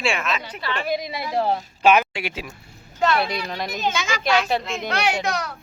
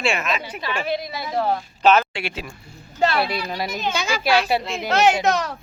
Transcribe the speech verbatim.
Kaveri